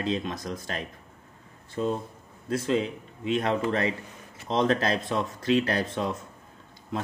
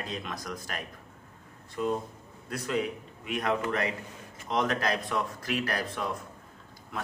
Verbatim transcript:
cardiac muscles type. So this way we have to write all the types of three types of